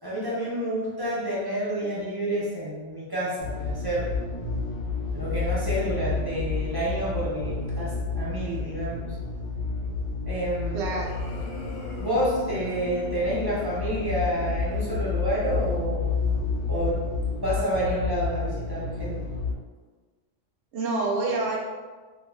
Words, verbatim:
A mí también me gusta tener días libres en mi casa, hacer lo que no sé durante el año porque estás a mil, digamos. Em, Claro. ¿Vos eh, tenés la familia en un solo lugar o, o vas a varios lados a visitar gente? No, voy a